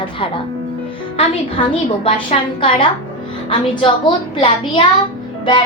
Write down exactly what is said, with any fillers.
ধারা। আমি ভাঙিব পাষাণ কারা, আমি জগৎ প্লাবিয়া